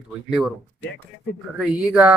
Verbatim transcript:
ಇಲ್ಲಿ ವರೆಗೂ. ಈಗ